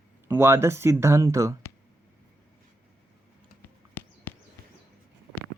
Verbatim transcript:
वादसिद्धांत